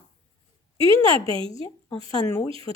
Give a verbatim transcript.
une abeille, en fin de mot, il faut